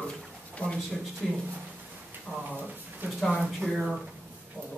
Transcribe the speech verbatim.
twenty sixteen. Uh, this time, Chair,